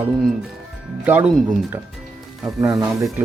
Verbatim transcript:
দারুণ দারুণ রুমটা, আপনারা না দেখলে